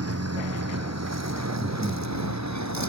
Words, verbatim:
(no speech)